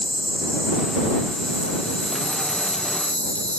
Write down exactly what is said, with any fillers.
(no speech)